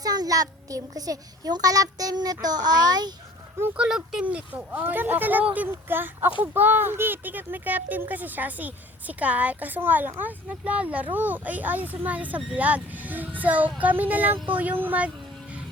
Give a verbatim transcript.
Isang love team kasi yung ka-love team nito ay yung ka-love team nito ay tika, may ka-love team ka. Ako ba? Hindi, tika, may ka-love team kasi siya si si Kai. Kaso nga lang, ah, naglalaro. Ay, ayaw sumali sa vlog. So, kami na lang po yung mag